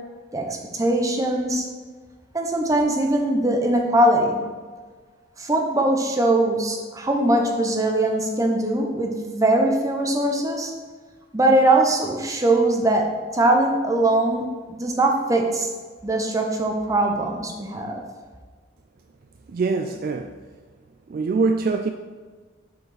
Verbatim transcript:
the expectations, and sometimes even the inequality. Football shows how much Brazilians can do with very few resources, but it also shows that talent alone does not fix the structural problems we have. Yes, uh, when you were talking